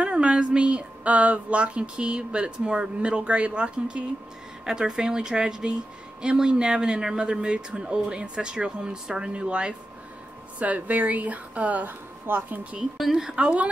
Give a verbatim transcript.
Kind of reminds me of Lock and Key, but it's more middle grade Lock and Key. After a family tragedy, Emily, Navin, and their mother moved to an old ancestral home to start a new life. So very uh, Lock and Key. And I want